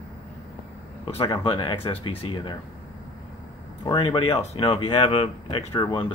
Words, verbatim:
Looks like I'm putting an X S P C in there. Or anybody else. You know, if you have an extra one